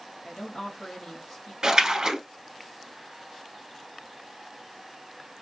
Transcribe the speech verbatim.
I don't offer any excuse.